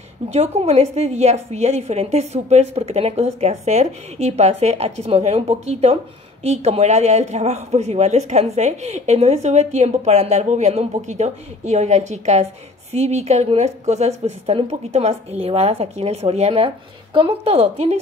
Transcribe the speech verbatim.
Yo como en este día fui a diferentes supers porque tenía cosas que hacer y pasé a chismosear un poquito. Y como era día del trabajo, pues igual descansé, entonces tuve tiempo para andar bobeando un poquito. Y oigan, chicas, sí vi que algunas cosas pues están un poquito más elevadas aquí en el Soriana. Como todo, tiene